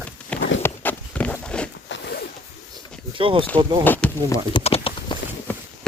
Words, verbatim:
Нічого складного тут немає.